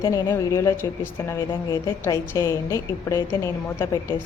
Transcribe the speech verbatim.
అయితే నేను వీడియోలో చూపిస్తున్న విధంగా అయితే ట్రై చేయండి. ఇప్పుడైతే నేను మూత పెట్టేసి